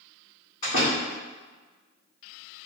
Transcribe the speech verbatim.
(no speech)